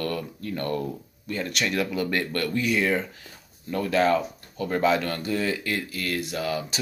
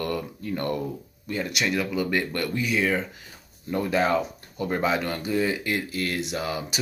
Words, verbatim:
Uh, you know, we had to change it up a little bit, but we here, no doubt. Hope everybody doing good. It is um,